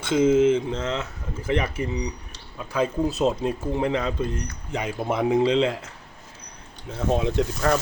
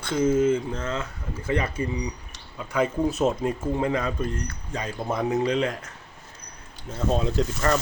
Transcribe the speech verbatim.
คืนนะอันนี้เขาอยากกินผัดไทยกุ้งสดนี่กุ้งแม่น้ำตัวใหญ่ประมาณนึงเลยแหละนะห่อละเจ็ดสิบห้า